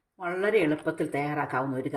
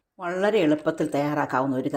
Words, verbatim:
വളരെ എളുപ്പത്തിൽ തയ്യാറാക്കാവുന്ന ഒരു